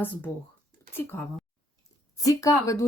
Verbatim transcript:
нас Бог. Цікаво. Цікаве дуже.